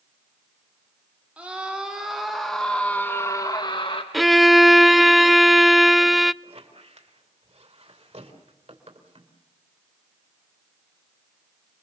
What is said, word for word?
(no speech)